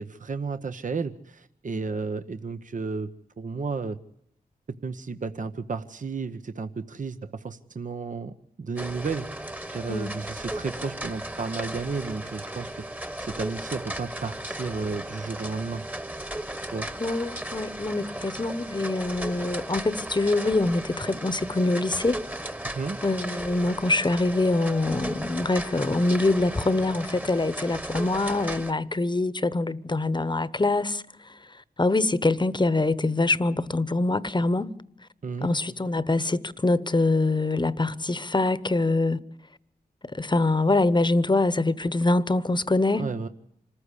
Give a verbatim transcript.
vraiment attaché à elle et heu et donc heu, pour moi, heu, peut-être même si, bah, tu es un peu parti, vu que tu étais un peu triste, tu as pas forcément donné de nouvelles. Je veux dire, heu, vous étiez très proches pendant pas mal d'années, donc heu, je pense que cette amitié, elle peut pas partir, heu, du jour au lendemain, tu vois? Ouais, ouais, non mais complètement et heu, en fait, si tu veux, oui, on était très on s'est connus au lycée. Mmh. Heu, moi, quand je suis arrivée en bref, heu, au milieu de la première, en fait, elle a été là pour moi, elle m'a accueillie, tu vois, dans le dans la dans la classe. Ah oui, c'est quelqu'un qui avait été vachement important pour moi, clairement. Mmh. Ensuite, on a passé toute notre, heu, la partie fac, heu, enfin, voilà, imagine-toi, ça fait plus de vingt ans qu'on se connaît. Ouais, ouais.